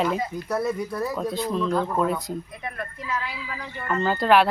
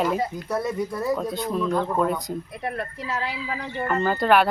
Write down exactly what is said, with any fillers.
কত সুন্দর করেছেন। আমরা তো রাধা